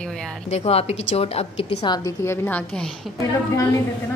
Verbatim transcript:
यार देखो आप ही की चोट अब कितनी साफ दिख रही है, अभी नहा के आए। लोग ध्यान नहीं देते ना।